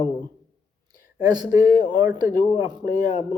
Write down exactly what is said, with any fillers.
ਇਸ ਦੇ ਉਲਟ ਜੋ ਆਪਣੇ ਆਪ ਨੂੰ